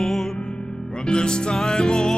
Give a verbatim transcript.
From this time on.